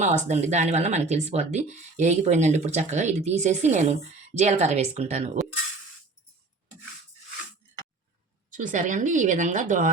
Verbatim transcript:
వస్తుందండి, దానివల్ల మనకు తెలిసిపోద్ది. ఏగిపోయిందండి ఇప్పుడు చక్కగా. ఇది తీసేసి నేను జీలకర్ర వేసుకుంటాను. చూసారు కండి, ఈ విధంగా దో